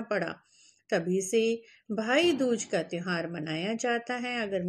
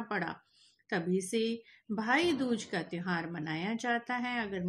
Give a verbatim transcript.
पड़ा। तभी से भाई दूज का त्यौहार मनाया जाता है। अगर